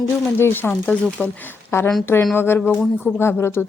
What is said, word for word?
देऊ म्हणजे शांत झोपल, कारण ट्रेन वगैरे बघून ही खूप घाबरत होती.